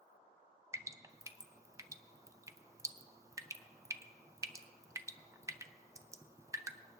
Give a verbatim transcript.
(no speech)